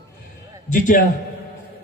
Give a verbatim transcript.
जिच्या